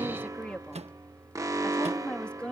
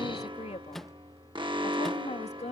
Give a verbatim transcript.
he was agreeable. I told him I was going